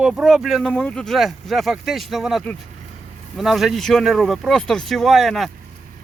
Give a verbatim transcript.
По обробленому, ну тут вже, вже фактично вона тут, вона вже нічого не робить, просто всіває на